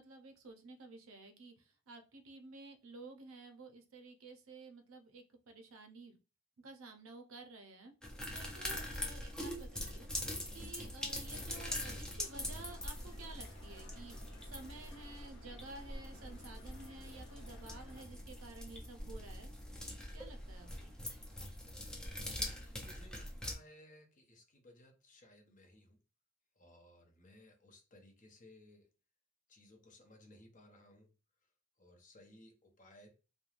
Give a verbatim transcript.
मतलब एक सोचने का विषय है कि आपकी टीम में लोग हैं वो इस तरीके से मतलब एक परेशानी का सामना वो कर रहे हैं। तो मुझे एक बात बताइए कि अ, ये जो अ, इसकी वजह आपको क्या लगती है कि समय है, जगह है, संसाधन है या कोई दबाव है जिसके कारण ये सब हो रहा है? क्या लगता है आपको? मुझे लगता है कि इसकी वजह शायद मैं ही हूँ और मैं उस तरीके से चीज़ों को समझ नहीं पा रहा हूँ और सही उपाय